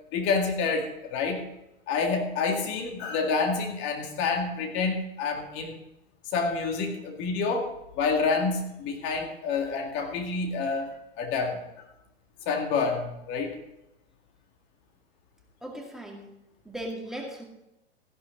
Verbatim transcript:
reconsidered, right? I I seen the dancing and stand pretend I'm in some music video while runs behind uh, and completely uh, a dam sunburn, right? Okay, fine. Then let's